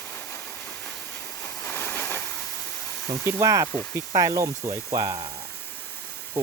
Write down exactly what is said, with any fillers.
ผมคิดว่าปลูกพริกใต้ร่มสวยกว่า